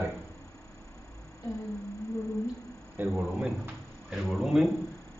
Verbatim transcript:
El volumen. El volumen. El volumen